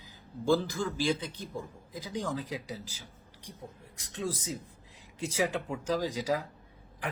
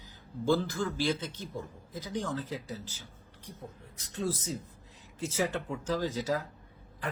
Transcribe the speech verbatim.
বন্ধুর বিয়েতে কি পরবো, এটা নিয়ে অনেকের টেনশন। কি পরবো, এক্সক্লুসিভ কিছু একটা পড়তে হবে যেটা